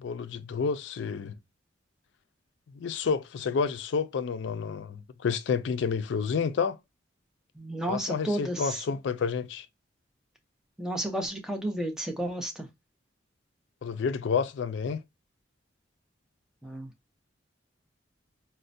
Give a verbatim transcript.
Bolo de doce. E sopa? Você gosta de sopa no, no- no- com esse tempinho que é meio friozinho e tal? Passa Nossa, uma receita, uma todas. sopa aí pra gente. Nossa, eu gosto de caldo verde. Você gosta? O do verde gosta também. Ah.